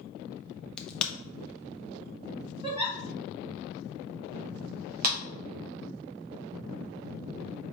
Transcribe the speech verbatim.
(no speech)